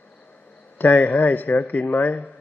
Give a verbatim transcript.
ใจให้เสือกินไหม